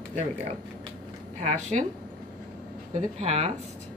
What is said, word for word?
There we go. Passion for the past.